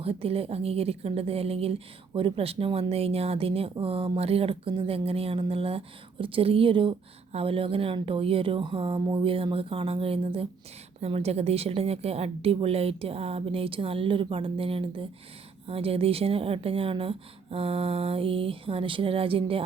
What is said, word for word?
സമൂഹത്തിൽ അംഗീകരിക്കേണ്ടത്, അല്ലെങ്കിൽ ഒരു പ്രശ്നം വന്നു കഴിഞ്ഞാൽ അതിനെ മറികടക്കുന്നത് എങ്ങനെയാണെന്നുള്ള ഒരു ചെറിയൊരു അവലോകനമാണ് കേട്ടോ ഈ ഒരു മൂവിയിൽ നമുക്ക് കാണാൻ കഴിയുന്നത്. നമ്മൾ ജഗദീഷ് ഏട്ടനൊക്കെ അടിപൊളിയായിട്ട് അഭിനയിച്ച നല്ലൊരു പടം തന്നെയാണിത്. ജഗദീശൻ ഏട്ടനാണ് ഈ അനശ്വര രാജിൻ്റെ